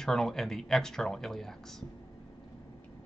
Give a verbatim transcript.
internal and the external iliacs.